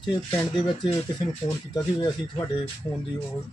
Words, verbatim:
ਪਿੰਡ ਦੇ ਵਿੱਚ ਕਿਸੇ ਨੂੰ ਫੋਨ ਕੀਤਾ ਸੀ ਵੀ ਅਸੀਂ ਤੁਹਾਡੇ ਫੋਨ ਦੀ ਉਹ